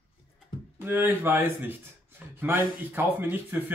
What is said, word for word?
Ne, ich weiß nicht. Ich meine, ich kaufe mir nicht für